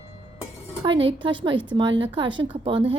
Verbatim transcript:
Kaynayıp taşma ihtimaline karşın kapağını